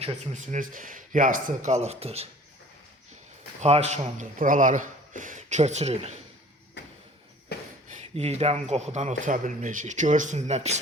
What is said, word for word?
köçmüsünüz, yarısı qalıqdır. Xahiş ondur. Buraları köçürün. İyiden, qoxudan otura bilməyəcək. Görürsün nə pis